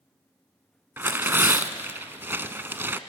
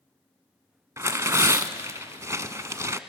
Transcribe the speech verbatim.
(no speech)